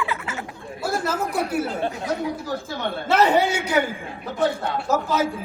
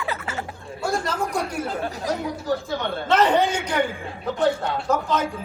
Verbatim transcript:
ಅದು ನಮಗ್ ಗೊತ್ತಿಲ್ಲ. ನಮ್ಗೆ ಗೊತ್ತಿದ್ದು ಅಷ್ಟೇ ಮಾಡ್ರೆ ನಾ ಹೇಳಲಿಕ್ಕೆ ಹೇಳಿದ್ದೆ. ತಪ್ಪಾಯ್ತಾ? ತಪ್ಪಾಯ್ತು.